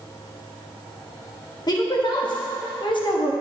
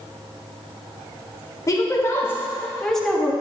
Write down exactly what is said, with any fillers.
Leave it with us. There's no